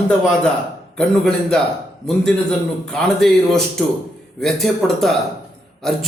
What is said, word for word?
ಅಂದವಾದ ಕಣ್ಣುಗಳಿಂದ ಮುಂದಿನದನ್ನು ಕಾಣದೇ ಇರುವಷ್ಟು ವ್ಯಥೆ ಪಡ್ತಾ ಅರ್ಜುನ